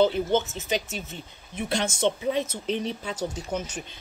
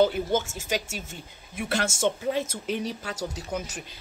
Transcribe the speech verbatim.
it works effectively, you can supply to any part of the country.